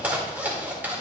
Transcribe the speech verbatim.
(no speech)